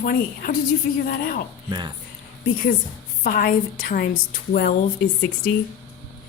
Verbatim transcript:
twenty. How did you figure that out? Math. Because five times twelve is sixty.